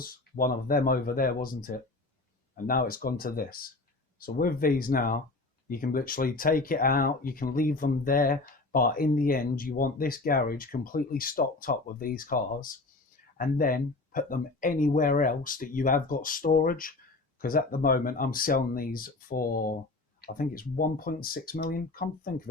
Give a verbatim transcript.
one of them over there, wasn't it? And now it's gone to this. So with these now, you can literally take it out, you can leave them there, but in the end, you want this garage completely stocked up with these cars, and then put them anywhere else that you have got storage. Because at the moment, I'm selling these for, I think it's one point six million. Come think of it.